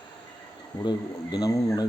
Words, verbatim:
உணவு தினமும் உணவு